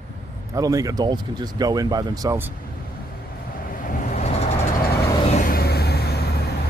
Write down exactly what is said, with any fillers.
I don't think adults can just go in by themselves.